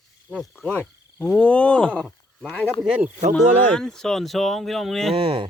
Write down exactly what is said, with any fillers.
โอ้มาครับพี่เทนสองตัวเลยสอนสองพี่น้องมึงนี่